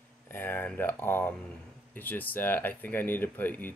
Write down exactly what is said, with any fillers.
and um, it's just that I think I need to put you